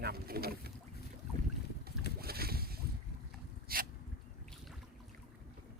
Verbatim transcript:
นำดูมัน